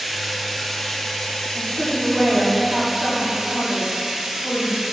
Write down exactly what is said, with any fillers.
and putting away our fa- family colours, colours